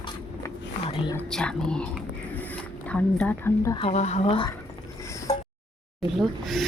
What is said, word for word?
আর এই হচ্ছে আমি, ঠান্ডা ঠান্ডা হাওয়া হাওয়া এগুলো